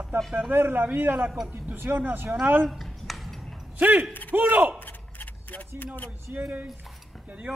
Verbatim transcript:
hasta perder la vida a la Constitución Nacional? ¡Sí! ¡Juro! Si así no lo hiciereis, que Dios